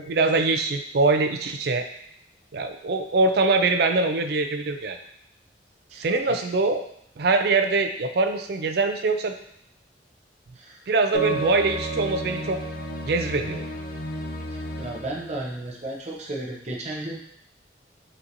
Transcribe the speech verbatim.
Biraz da yeşil, doğayla iç içe. Ya o ortamlar beni benden alıyor diyebilirim yani. Senin nasıl o? Her yerde yapar mısın, gezer misin yoksa biraz da böyle doğayla iç içe olması beni çok cezbediyor. Ya ben de aynı. Ben çok severim. Geçen gün